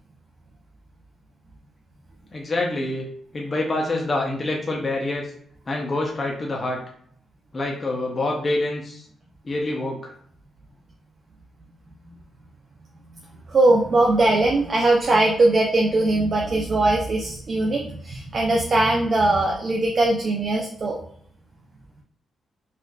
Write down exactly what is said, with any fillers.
Exactly, it bypasses the intellectual barriers and goes straight to the heart, like uh, Bob Dylan's yearly work. Oh, Bob Dylan. I have tried to get into him, but his voice is unique. I understand the lyrical genius though.